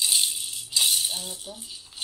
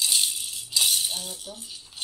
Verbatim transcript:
Ano to?